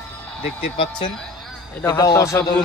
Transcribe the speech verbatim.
দেখতে পাচ্ছেন, এটা